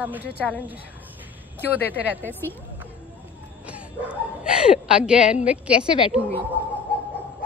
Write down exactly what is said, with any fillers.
मुझे चैलेंज क्यों देते रहते हैं? सी अगेन मैं कैसे बैठूंगी?